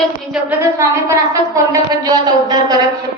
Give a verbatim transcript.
तुमच्या स्वामी पण असंच कोणत्या पण जीवाचा उद्धार करत